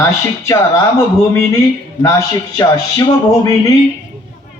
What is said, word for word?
नाशिकच्या रामभूमीनी, नाशिकच्या शिवभूमीनी